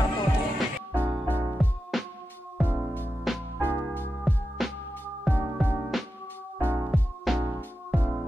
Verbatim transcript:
(no speech)